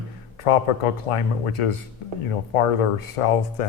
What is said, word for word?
tropical climate, which is, you know, farther south than